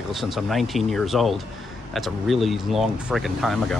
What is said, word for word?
Since I'm nineteen years old. That's a really long frickin' time ago.